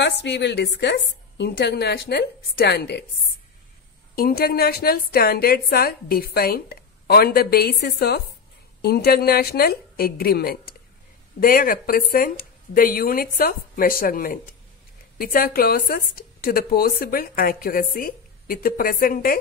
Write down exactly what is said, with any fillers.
First, we will discuss international standards. International standards are defined on the basis of international agreement. They represent the units of measurement which are closest to the possible accuracy with the present day